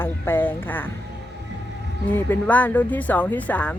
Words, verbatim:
างแปลงค่ะนี่เป็นบ้านรุ่นที่สองที่สาม